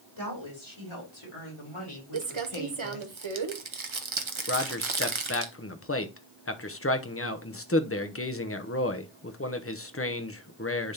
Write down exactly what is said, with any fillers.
Doubtless she helped to earn the money with disgusting sound of food. Roger stepped back from the plate after striking out and stood there gazing at Roy with one of his strange, rare